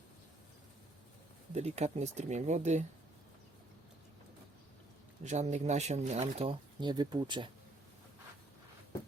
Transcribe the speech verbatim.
Delikatny strumień wody. Żadnych nasion nam to nie wypłucze.